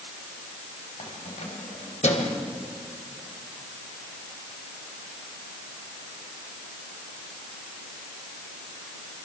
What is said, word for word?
(no speech)